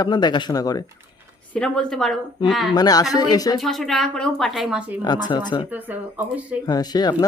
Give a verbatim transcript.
আপনার দেখাশোনা করে সেটা বলতে পারো, মানে আসে এসে ছশো টাকা করেও পাঠাই মাসে। আচ্ছা আচ্ছা, তো অবশ্যই হ্যাঁ, সে আপনার